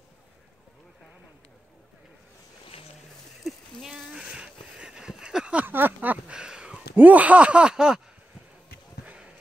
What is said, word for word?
우와!